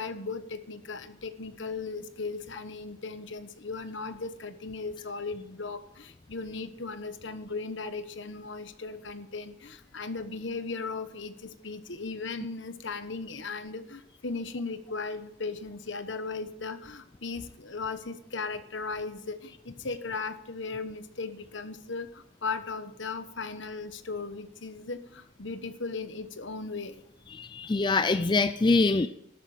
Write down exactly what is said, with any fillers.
both technical technical skills and intentions. You are not just cutting a solid block. You need to understand grain direction, moisture content, and the behavior of each speech. Even standing and finishing required patience, otherwise the piece loss is characterized. It's a craft where mistake becomes uh, part of the final store, which is beautiful in its own way. Yeah, exactly.